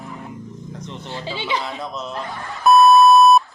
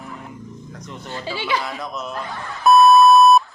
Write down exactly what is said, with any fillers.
Nasusuot ang mga ano ko.